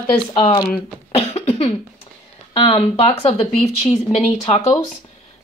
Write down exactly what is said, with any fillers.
this um, um, box of the beef cheese mini tacos.